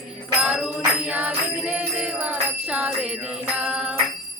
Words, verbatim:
वारुनिया विघ्ने देवा रक्षा वेदीना